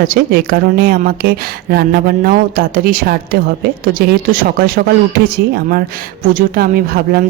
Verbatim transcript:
আছে, যে কারণে আমাকে রান্নাবান্নাও তাড়াতাড়ি সারতে হবে। তো যেহেতু সকাল সকাল উঠেছি, আমার পুজোটা আমি ভাবলাম